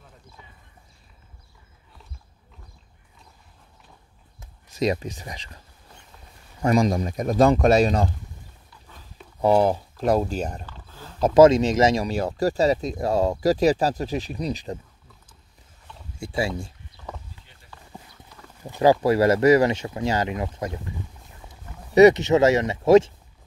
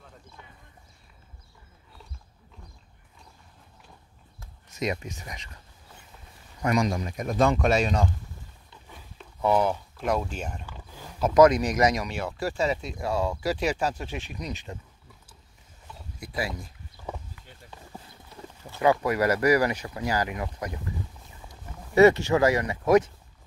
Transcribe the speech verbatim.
Szia, pisztráska. Majd mondom neked, a Danka lejön a, a Klaudiára. A Pali még lenyomja a, kötelet, a kötéltáncot, és itt nincs több. Itt ennyi. Rappolj vele bőven, és akkor nyári nap vagyok. Ők is oda jönnek. Hogy?